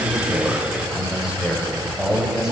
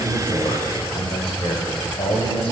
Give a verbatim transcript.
All